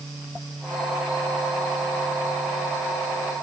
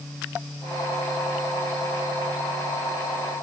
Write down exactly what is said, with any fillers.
(no speech)